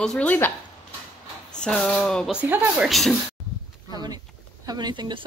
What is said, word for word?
It was really bad. So we'll see how that works. have any have anything to say?